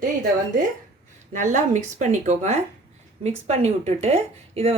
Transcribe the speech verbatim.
இதை வந்து நல்லா மிக்ஸ் பண்ணிக்கோங்க. மிக்ஸ் பண்ணி விட்டுட்டு இதை